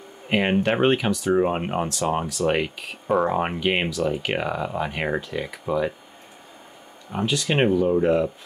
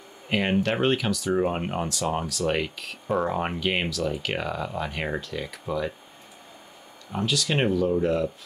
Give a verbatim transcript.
And that really comes through on, on songs like, or on games like uh, on Heretic. But I'm just going to load up